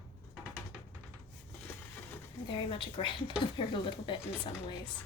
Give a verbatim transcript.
I'm very much a grandmother a little bit in some ways.